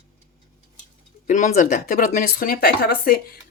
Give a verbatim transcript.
بالمنظر ده، تبرد من السخونيه بتاعتها بس